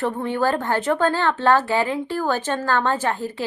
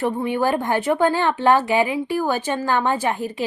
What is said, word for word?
पार्श्वभूमीवर भाजपने आपला गॅरंटी वचननामा जाहीर केला